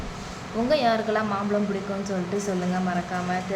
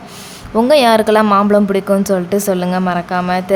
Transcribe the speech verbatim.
உங்கள் யாருக்கெல்லாம் மாம்பழம் பிடிக்கும்னு சொல்லிட்டு சொல்லுங்கள் மறக்காமல்.